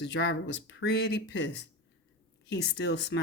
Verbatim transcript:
The driver was pretty pissed. He still smiled.